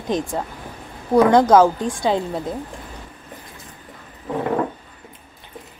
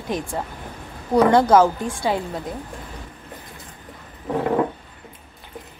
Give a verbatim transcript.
ठेचा पूर्ण गावठी स्टाईल मध्ये।